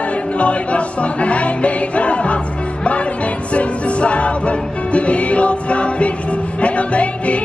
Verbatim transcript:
Nooit last van Nijmegen had, maar de mensen ze slapen, de wereld gaat dicht en dan denk ik